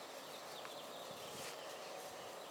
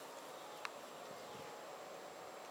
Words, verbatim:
(no speech)